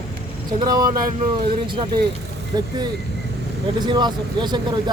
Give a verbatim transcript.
చంద్రబాబు నాయుడును ఎదిరించినట్టు వ్యక్తి రెడ్డి శ్రీనివాస్ జయశంకర్ విద్యా